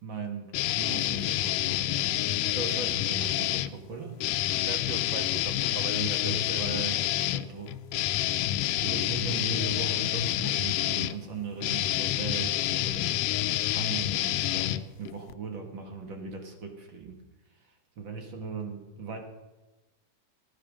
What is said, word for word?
mein so, das heißt, Coca-Cola? Ja, für zwei Coca-Cola, aber dann der letzte war ja ein Druck. Das ist dann jede Woche ganz andere äh, eine Woche Urlaub machen und dann wieder zurückfliegen. So, wenn ich dann weit